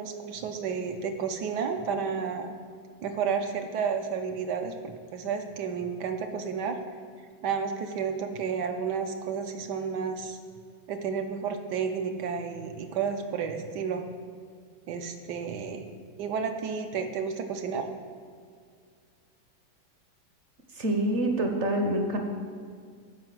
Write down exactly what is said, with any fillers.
los cursos de, de cocina para mejorar ciertas habilidades, porque pues sabes que me encanta cocinar, nada más que es cierto que algunas cosas sí son más de tener mejor técnica y, y cosas por el estilo. Este, igual a ti te, te gusta cocinar. Sí, total, me encanta.